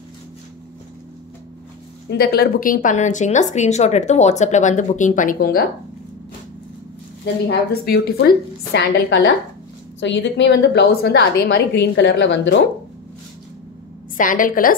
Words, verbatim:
இந்த colour booking பண்ண நினைச்சீங்கன்னா ஸ்கிரீன்ஷாட் எடுத்து வாட்ஸ்அப்ல வந்து புக்கிங் பண்ணிக்கோங்க. Then we have this beautiful sandal color. So இதுக்குமே வந்து blouse வந்து அதே மாதிரி green கலர்ல வந்துரும். Sandal color